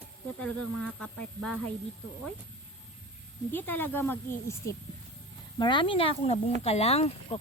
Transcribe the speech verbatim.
Ito talagang mga kapitbahay dito, oy. Hindi talaga mag-iisip. Marami na akong nabungkalang